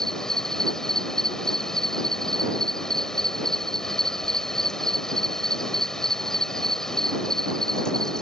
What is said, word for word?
(no speech)